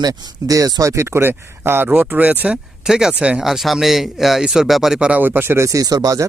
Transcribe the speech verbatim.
দিয়ে ছয় ফিট করে রোড রয়েছে, ঠিক আছে। আর সামনে ঈশ্বর ব্যাপারী পাড়া, ওই পাশে রয়েছে ঈশ্বর বাজার।